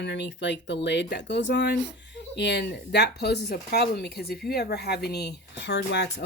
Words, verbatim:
underneath like the lid that goes on, and that poses a problem because if you ever have any hard wax